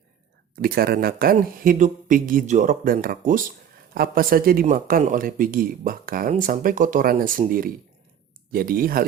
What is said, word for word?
Dikarenakan hidup Piggy jorok dan rakus, apa saja dimakan oleh Piggy, bahkan sampai kotorannya sendiri. Jadi hal